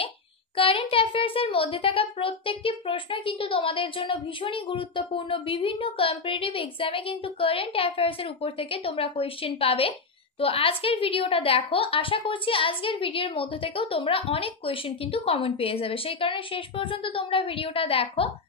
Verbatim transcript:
Current অ্যাফেয়ার্সের মধ্যে থাকা প্রত্যেকটি প্রশ্ন কিন্তু তোমাদের জন্য ভীষণই গুরুত্বপূর্ণ। বিভিন্ন কম্পিটিটিভ এক্সামে কিন্তু কারেন্ট অ্যাফেয়ার্সের উপর থেকে তোমরা কোয়েশ্চেন পাবে। তো আজকের ভিডিওটা দেখো, আশা করছি আজকের ভিডিওর মধ্যে থেকেও তোমরা অনেক কোয়েশ্চেন কিন্তু কমন পেয়ে যাবে, সেই কারণে শেষ পর্যন্ত তোমরা ভিডিওটা দেখো।